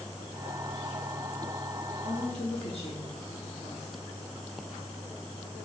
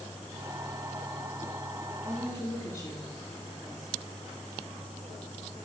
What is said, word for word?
I want to look at you.